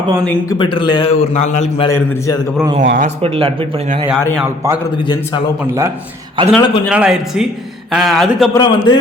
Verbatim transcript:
அப்போ வந்து இன்குபேட்டரில் ஒரு நாலு நாளுக்கு மேலே இருந்துருச்சு. அதுக்கப்புறம் ஹாஸ்பிட்டலில் அட்மிட் பண்ணியிருந்தாங்க. யாரையும் அவள் பார்க்குறதுக்கு ஜென்ஸ் அலோவ் பண்ணல. அதனால கொஞ்ச நாள் ஆயிடுச்சு. அதுக்கப்புறம் வந்து